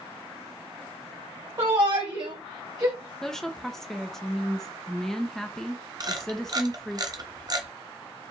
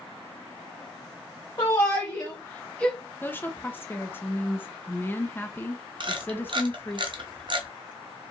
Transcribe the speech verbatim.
Who are you? Social prosperity means a man happy, a citizen free.